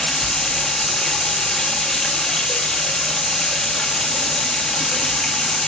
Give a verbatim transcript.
(no speech)